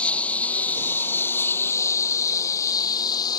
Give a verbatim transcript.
(no speech)